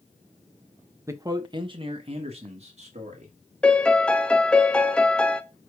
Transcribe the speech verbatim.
They quote Engineer Anderson's story.